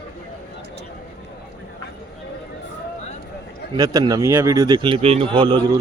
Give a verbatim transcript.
ਨਿਤ ਨਵੀਆਂ ਵੀਡੀਓ ਦੇਖਣ ਲਈ ਪੇਜ ਨੂੰ ਫੋਲੋ ਜ਼ਰੂਰ